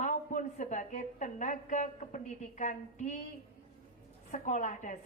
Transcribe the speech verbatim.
maupun sebagai tenaga kependidikan di sekolah dasar.